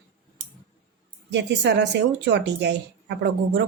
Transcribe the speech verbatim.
જેથી સરસ એવું ચોંટી જાય આપણો ઘૂઘરો